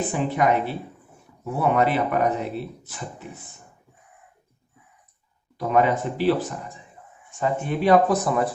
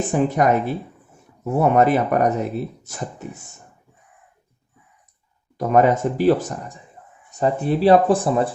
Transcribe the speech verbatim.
संख्या आएगी वो हमारी यहाँ पर आ जाएगी छत्तीस। तो हमारे यहाँ से बी ऑप्शन आ जाएगा। साथ ये भी आपको समझ